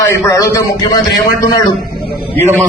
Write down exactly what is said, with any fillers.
ఇప్పుడు అడిగితే ముఖ్యమంత్రి ఏమంటున్నాడు, ఈడ మా